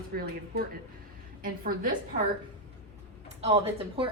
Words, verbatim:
It's really important. And for this part, all that's important